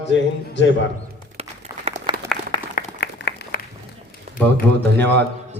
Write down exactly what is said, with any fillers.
जय हिंद, जय भारत। बहुत बहुत धन्यवाद।